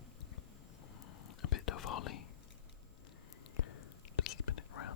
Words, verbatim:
a bit of holly to spin it around.